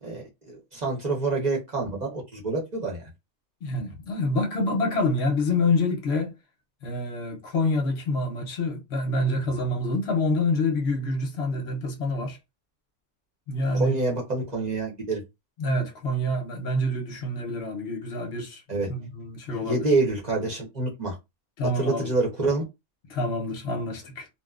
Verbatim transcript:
Eee, santrafora gerek kalmadan otuz gol atıyorlar yani. Yani, baka bakalım ya. Bizim öncelikle eee, Konya'daki ma maçı ben bence kazanmamız lazım. Tabii ondan önce de bir Gür Gürcistan de deplasmanı var. Yani Konya'ya bakalım, Konya'ya gidelim. Evet, Konya bence de düşünülebilir abi. Güzel bir Evet. şey yedi olabilir. Eylül kardeşim, unutma. Tamam abi. Hatırlatıcıları kuralım. Tamamdır, anlaştık.